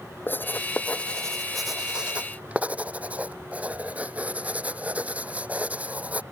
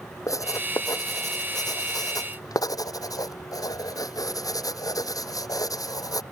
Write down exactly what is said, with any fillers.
(no speech)